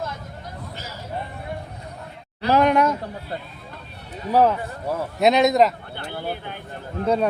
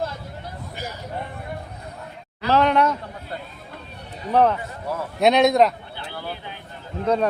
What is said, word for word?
ಏನು ಹೇಳಿದ್ರ?